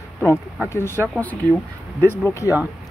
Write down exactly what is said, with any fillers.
Pronto, aqui a gente já conseguiu desbloquear